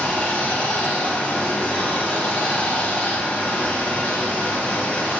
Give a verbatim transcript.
(no speech)